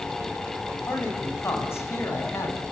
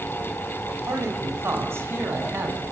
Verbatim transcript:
Pardon me, folks, here I am.